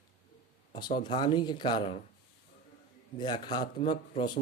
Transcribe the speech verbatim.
असावधानी के कारण व्याख्यात्मक प्रश्न